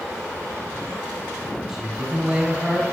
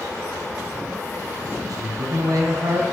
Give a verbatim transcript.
Chicken wing heart.